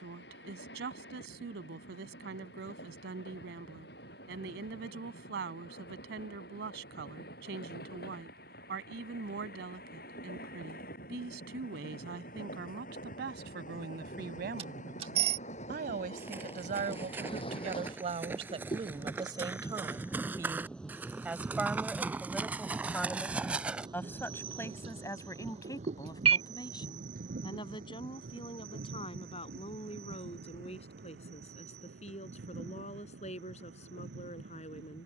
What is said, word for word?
Dort is just as suitable for this kind of growth as Dundee Rambler, and the individual flowers of a tender blush color, changing to white, are even more delicate and pretty. These two ways, I think, are much the best for growing the free rambler roots. I always think it desirable to group together flowers that bloom at the same time, being, as farmer and political economists of such places as were incapable of cultivation, and of the general feeling of the time about lonely roads and waste places as the fields for the lawless labors of smuggler and highwayman.